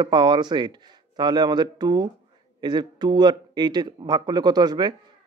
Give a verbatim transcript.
পাওয়ার আছে এইট, তাহলে আমাদের টু এই যে টু আর এইটে ভাগ করলে কত আসবে